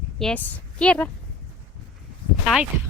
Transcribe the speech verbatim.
Yes, kierrä. Taita.